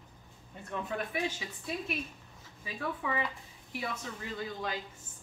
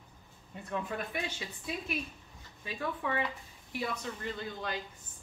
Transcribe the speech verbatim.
He's going for the fish. It's Stinky. They go for it. He also really likes